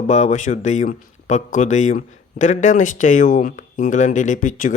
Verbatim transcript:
സ്വഭാവശുദ്ധിയും പക്വതയും ദൃഢനിശ്ചയവും ഇംഗ്ലണ്ടിലെ പിച്ചുകൾ